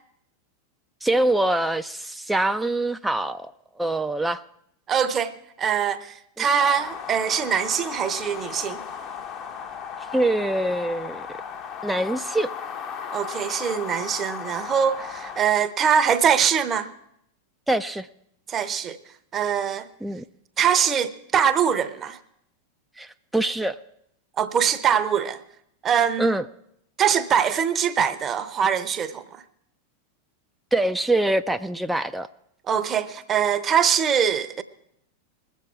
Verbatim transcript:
先我想好呃了。OK， 呃，他呃是男性还是女性？是男性。OK， 是男生。然后呃，他还在世吗？在世。在世。呃，嗯，他是大陆人吗？不是。哦，不是大陆人。嗯。嗯，他是百分之百的华人血统吗？对，是百分之百的。OK， 呃，他是